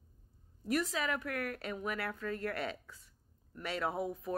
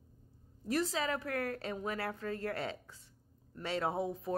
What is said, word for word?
You sat up here and went after your ex, made a whole four